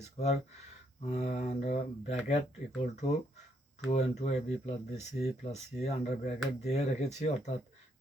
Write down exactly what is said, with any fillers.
square and uh, bracket equal to two into ab plus bc plus c under bracket দিয়ে রেখেছি অর্থাৎ